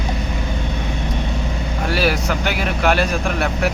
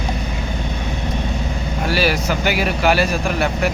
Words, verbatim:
ಅಲ್ಲಿ ಸಪ್ತಗಿರಿ ಕಾಲೇಜ್ ಹತ್ರ ಲೆಫ್ಟ್